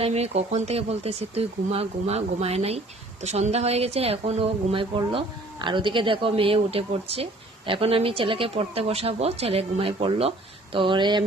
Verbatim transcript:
আমি কখন থেকে বলতেছি তুই ঘুমা ঘুমা ঘুমায় নাই, তো সন্ধ্যা হয়ে গেছে, এখন ও ঘুমায় পড়লো। আর ওদিকে দেখো মেয়ে উঠে পড়ছে। এখন আমি ছেলেকে পড়তে বসাবো, ছেলে ঘুমায় পড়লো। তো ওরে